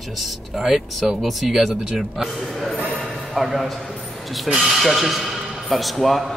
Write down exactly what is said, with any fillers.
Just, all right, so we'll see you guys at the gym. All right, guys, just finished the stretches, about to squat.